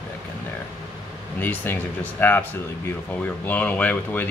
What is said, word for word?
back in there. And these things are just absolutely beautiful. We were blown away with the way